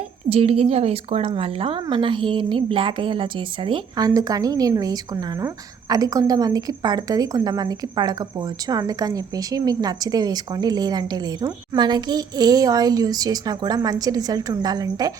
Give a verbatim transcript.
జీడి గింజ వేసుకోవడం వల్ల మన హెయిర్ని బ్లాక్ అయ్యేలా చేస్తుంది, అందుకని నేను వేసుకున్నాను. అది కొంతమందికి పడుతుంది, కొంతమందికి పడకపోవచ్చు. అందుకని చెప్పేసి మీకు నచ్చితే వేసుకోండి, లేదంటే లేదు. మనకి ఏ ఆయిల్ యూజ్ చేసినా కూడా మంచి రిజల్ట్ ఉండాలంటే